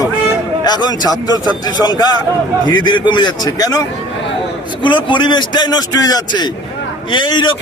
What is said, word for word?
এখন ছাত্রছাত্রীর সংখ্যা ধীরে ধীরে কমে যাচ্ছে। কেন? স্কুলের পরিবেশটাই নষ্ট হয়ে যাচ্ছে। এই